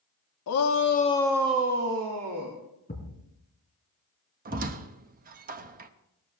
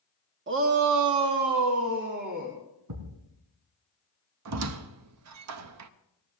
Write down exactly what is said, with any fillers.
Oh!